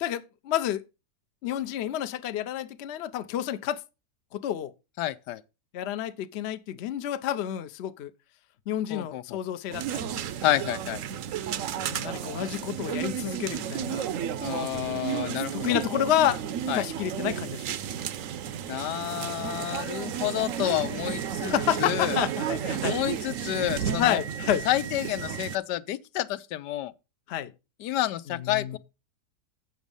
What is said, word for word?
だからまず日本人が今の社会でやらないといけないのは多分競争に勝つことをやらないといけないっていう現状が多分すごく日本人の創造性だったりしてはいはいはい何か同じことをやり続けるみたいなあなるほど得意なところが出し切れてない感じです、はい、なるほどとは思いつつ思いつつその、はいはい、最低限の生活はできたとしても、はい、今の社会構